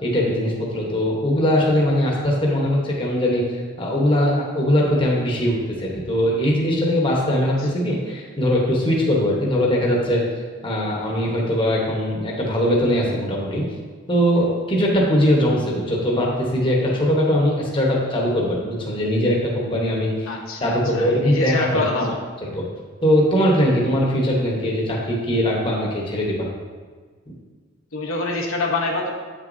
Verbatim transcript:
এই টাইপের জিনিসপত্র। তো ওগুলা আসলে মানে আস্তে আস্তে মনে হচ্ছে কেমন জানি আহ, ওগুলা ওগুলার প্রতি আমি বেশি উঠতেছি আর কি। তো এই জিনিসটা থেকে বাঁচতে আমি ভাবতেছি কি, ধরো একটু সুইচ করবো আর কি। ধরো দেখা যাচ্ছে আহ আমি হয়তো বা এখন একটা ভালো বেতনে আছি মোটামুটি। তো কিছু একটা পুঁজিও জমছে বুঝছো, তো ভাবতেছি যে একটা ছোটখাটো আমি স্টার্ট আপ চালু করবো আর কি, বুঝছো, যে নিজের একটা কোম্পানি আমি আচ্ছা চালু আচ্ছা, করবো এরকম নিজে প্ল্যান সেটা আছে আর করা কি ভালো। চাইবো। তো তোমার প্ল্যান কি, তোমার ফিউচার প্ল্যান কি, যে চাকরি কি রাখবা নাকি ছেড়ে দিবা? তুমি যখন এই স্টার্টআপ বানাইবা